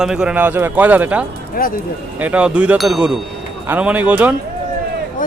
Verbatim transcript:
দামি করে নেওয়া যাবে। কয় দাঁত এটা? এটা দুই দাঁত। এটাও দুই দাঁতের গরু। আনুমানিক ওজন